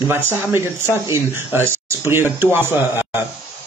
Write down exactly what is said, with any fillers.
wat saam met dit vat en uh, Spreuke twaalf uh, uh,